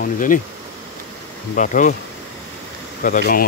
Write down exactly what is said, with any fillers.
आउने चाहिँ नि बाटो कता गाउँ